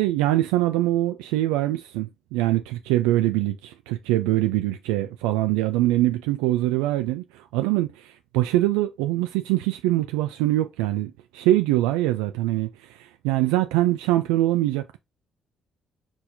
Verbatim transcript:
Yani sen adama o şeyi vermişsin. Yani Türkiye böyle bir lig, Türkiye böyle bir ülke falan diye adamın eline bütün kozları verdin. Adamın başarılı olması için hiçbir motivasyonu yok yani. Şey diyorlar ya zaten hani yani zaten şampiyon olamayacak